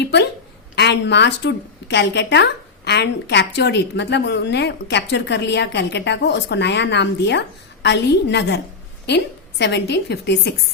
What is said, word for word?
people and marched to Calcutta and captured it. मतलब उन्हें capture कर लिया कैलकाटा को, उसको नया नाम दिया Ali Nagar in seventeen fifty-six.